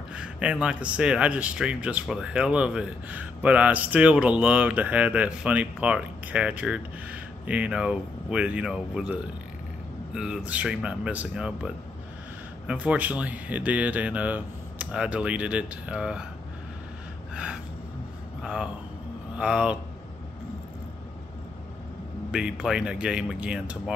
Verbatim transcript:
And like I said, I just streamed just for the hell of it. But I still would have loved to have that funny part captured, you know, with, you know, with the, the stream not messing up. But unfortunately, it did, and uh, I deleted it. Uh, I'll, I'll be playing that game again tomorrow.